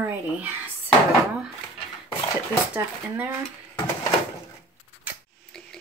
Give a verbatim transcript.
Alrighty, so let's put this stuff in there.